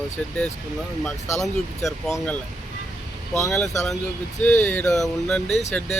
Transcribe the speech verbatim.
Shed వేసుకున్నాం. మాకు స్థలం చూపించారు పొంగల్ని పొంగల్ని స్థలం చూపించి ఇక్కడ ఉండండి షెడ్